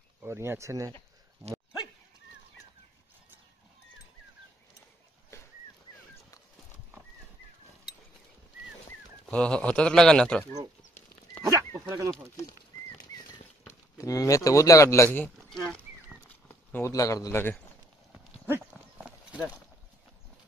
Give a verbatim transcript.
और यहाँ छे ने होता तो लगा ना तो मैं तो उदला कर लगी उदला कर लगे